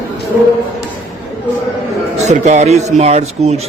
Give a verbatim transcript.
ਸਰਕਾਰੀ smart school